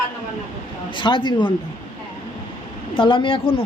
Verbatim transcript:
সাড়ে তিন ঘন্টা। তাহলে আমি এখন